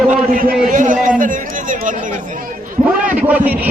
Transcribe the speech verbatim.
গোলটি পেয়েছিলেন